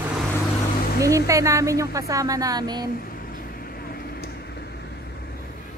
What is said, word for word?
Hinihintay namin yung kasama namin.